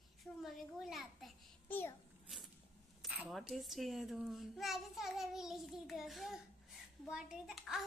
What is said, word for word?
So mummy को लाते हैं पियो बहुत टेस्टी है दूध मैं भी थोड़ा भी लिख दी दो तो बहुत